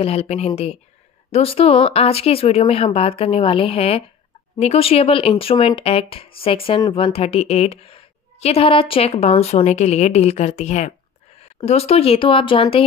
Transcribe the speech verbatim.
Help in Hindi. दोस्तों, आज की इस वीडियो में हम बात करने वाले हैं निगोशिएबल इंस्ट्रूमेंट एक्ट सेक्शन एक सौ अड़तीस। ये धारा चेक बाउंस होने के लिए डील करती है। दोस्तों, ये तो आप जानते